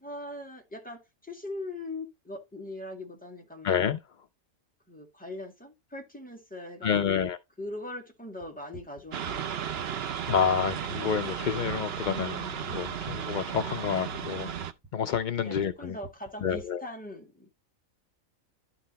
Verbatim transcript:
아 약간 최신 것이라기보다는 약간 뭐 예. 그 관련성? pertinence 해 가지고 네네. 그거를 쪼끔 더 많이 가져오는 것 같아요. 아 정보의 뭐 최신 이런 것보다는 뭐 정보가 정확한가 뭐 정확성이 네 있는지 쪼끔 더 가장 네네. 비슷한